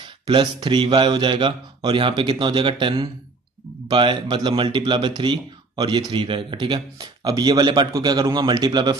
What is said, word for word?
Plus three Y हो जाएगा, और यहाँ पे कितना हो जाएगा टेन बाय मतलब मल्टीप्लाई बाय थ्री, और ये थ्री रहेगा। ठीक है, अब ये वाले पार्ट को क्या करूंगा, मल्टीप्लाई बाय